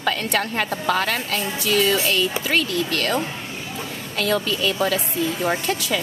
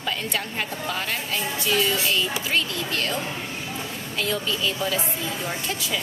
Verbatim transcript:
button down here at the bottom and do a three D view, and you'll be able to see your kitchen.